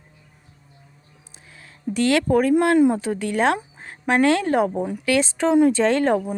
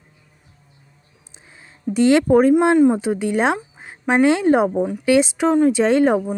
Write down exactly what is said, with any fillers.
দিয়ে পরিমাণ মতো দিলাম মানে লবণ, টেস্ট অনুযায়ী লবণ